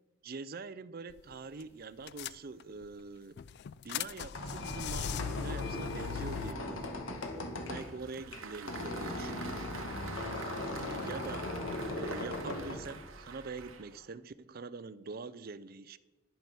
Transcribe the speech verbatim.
Cezayir'in böyle tarihi yani daha doğrusu e, bina yapısı bizim Mardin'in binasına benziyor diye biliyorum. Belki oraya gidilebilir. Ya da e, yapabilirsem Kanada'ya gitmek isterim. Çünkü Kanada'nın doğa güzelliği,